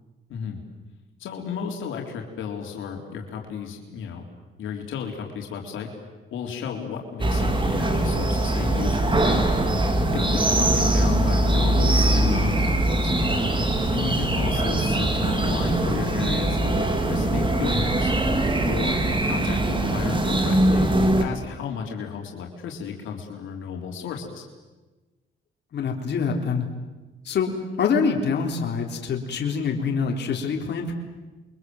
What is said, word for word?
hmm So most electric bills or your company's, you know, your utility company's website will show what basic energy sources they use for power, and they'll break it down by regions and locations. These can also set the deadline for your area's electricity meters. Contact the provider directly to ask how much of your home's electricity comes from renewable sources. I'm gonna have to do that then. So, are there any downsides to choosing a green electricity plan